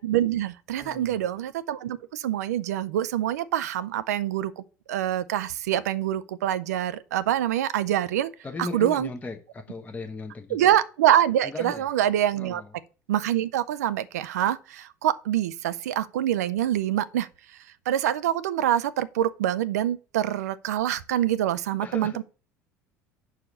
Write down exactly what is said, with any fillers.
Bener, ternyata enggak dong, ternyata temen-temenku semuanya jago, semuanya paham apa yang guruku, eee, kasih, apa yang guruku pelajar apa namanya, ajarin, Tapi aku mereka nggak doang. nyontek atau ada yang nyontek juga? Enggak, nggak ada, Oh, nggak kita ada ya? semua nggak ada yang Oh. nyontek. Makanya itu aku sampai kayak, "Hah? Kok bisa sih aku nilainya lima?" Nah, pada saat itu aku tuh merasa terpuruk banget dan terkalahkan gitu loh sama teman-tem